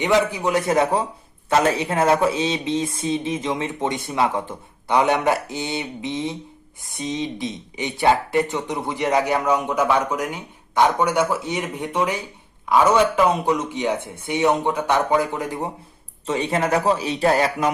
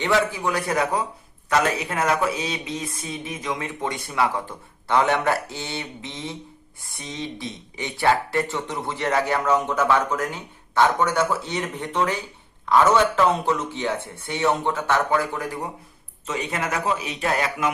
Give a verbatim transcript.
এবার কি বলেছে দেখো, তাহলে এখানে দেখো এ বি সি ডি জমির পরিসীমা কত, তাহলে আমরা এ বি সি ডি এই চারটে চতুর্ভুজের আগে আমরা অঙ্কটা বার করে নিই। তারপরে দেখো এর ভেতরেই আরো একটা অঙ্ক লুকিয়ে আছে, সেই অঙ্কটা তারপরে করে দিব। তো এখানে দেখো এইটা এক নম্বর